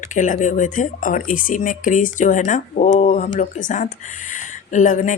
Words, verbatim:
के लगे हुए थे और इसी में क्रीज जो है ना वो हम लोग के साथ लगने